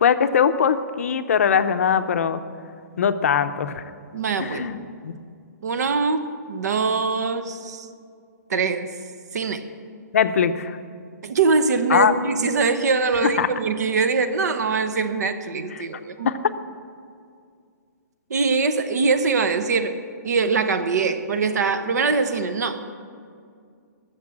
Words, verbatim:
Puede que esté un poquito relacionada, pero no tanto. Vaya pues. Uno, dos, tres. Cine. Netflix. Yo iba a decir Netflix, ah. y sabes que yo no lo dije porque yo dije, no, no voy a decir Netflix, tío. y, eso, y eso iba a decir, y la cambié, porque estaba, primero dije cine, no.